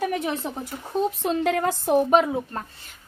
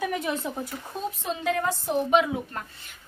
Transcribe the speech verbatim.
તમે જોઈ શકો છો ખૂબ સુંદર એવા સોબર લુકમાં